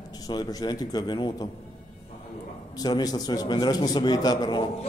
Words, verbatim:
Ci sono dei precedenti in cui è avvenuto? Se l'amministrazione si prende responsabilità per...